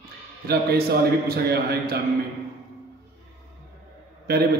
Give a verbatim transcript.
फिर आपका ये सवाल भी पूछा गया है एग्जाम में, प्यारे